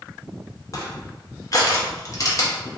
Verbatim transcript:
(no speech)